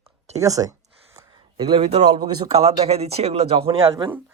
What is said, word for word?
ঠিক আছে, এগুলোর ভিতরে অল্প কিছু কালার দেখাই দিচ্ছি, এগুলো যখনই আসবেন